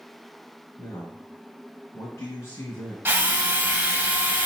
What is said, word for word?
Now, what do you see there?